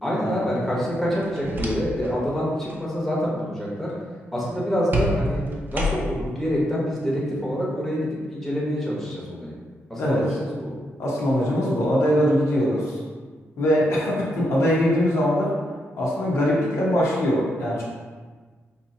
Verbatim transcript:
Aynen abi, hani karşıya kaçamayacak bir yere e, adadan çıkmasa zaten bulacaklar. Aslında biraz da hani nasıl olur diyerekten biz dedektif olarak oraya gidip incelemeye çalışacağız olayı. Asıl Evet. amacımız bu. Asıl amacımız bu. Adaya doğru gidiyoruz. Ve adaya girdiğimiz anda aslında gariplikler başlıyor. Yani